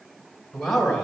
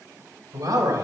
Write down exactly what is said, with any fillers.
Wow